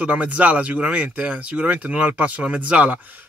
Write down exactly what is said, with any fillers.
da mezzala sicuramente, eh? Sicuramente non al passo da mezzala,